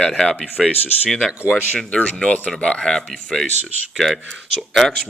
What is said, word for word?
had happy faces. Seeing that question, there's nothing about happy faces, okay? So X